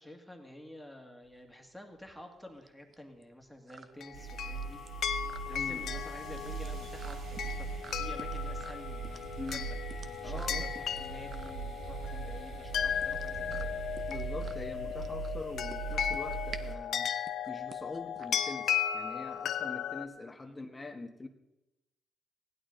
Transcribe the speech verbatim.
شايفها ان هي يعني بحسها متاحه اكتر من حاجات تانية، يعني مثلا زي التنس والحاجات دي. بحس ان مثلا حاجه زي البنج لا متاحه اكتر، في اماكن اسهل جنبك، مش اه هتقدر تروح النادي وتروح مكان بعيد عشان تعرف تلعب حاجه زي كده. بالظبط، هي متاحة أكتر وفي نفس الوقت آه، مش بصعوبة التنس. يعني هي أسهل من التنس إلى حد ما، إن التنس